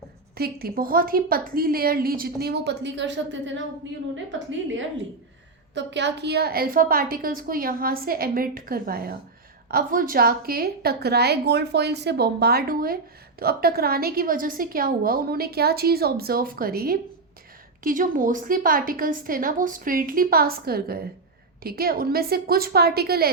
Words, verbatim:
Thick थी, बहुत ही पतली लेयर ली, जितनी वो पतली कर सकते थे ना उतनी उन्होंने पतली लेयर ली। तो क्या किया, अल्फा पार्टिकल्स को यहाँ से एमिट करवाया। अब वो जाके टकराए गोल्ड फॉइल से, बॉम्बार्ड हुए। तो अब टकराने की वजह से क्या हुआ, उन्होंने क्या चीज़ ऑब्जर्व करी कि जो मोस्टली पार्टिकल्स थे ना वो स्ट्रेटली पास कर गए, ठीक है। उनमें से कुछ पार्टिकल